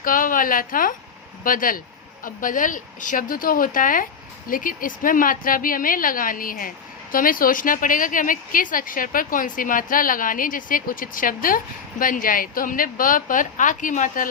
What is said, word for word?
क वाला था बदल। अब बदल शब्द तो होता है लेकिन इसमें मात्रा भी हमें लगानी है, तो हमें सोचना पड़ेगा कि हमें किस अक्षर पर कौन सी मात्रा लगानी है जिससे एक उचित शब्द बन जाए। तो हमने ब पर आ की मात्रा